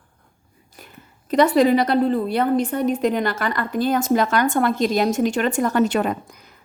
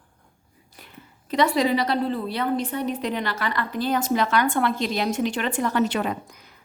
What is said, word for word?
Kita sederhanakan dulu. Yang bisa disederhanakan artinya yang sebelah kanan sama kiri. Yang bisa dicoret silahkan dicoret.